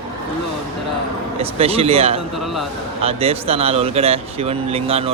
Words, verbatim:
especially ಆ ದೇವಸ್ಥಾನ ಅಲ್ಲಿ ಒಳಗಡೆ ಶಿವನ ಲಿಂಗ